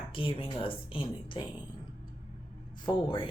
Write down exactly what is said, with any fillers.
giving us anything for it.